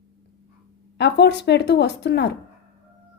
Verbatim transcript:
Efforts పెడుతూ వస్తున్నారు.